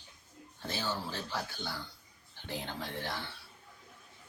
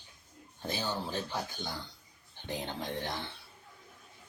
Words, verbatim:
அதையும் ஒரு முறை பார்த்துடலாம் அப்படிங்கிற மாதிரி தான்